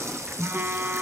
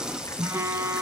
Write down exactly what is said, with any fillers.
(no speech)